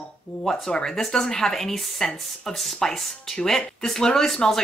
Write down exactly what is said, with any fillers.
whatsoever. This doesn't have any sense of spice to it. This literally smells like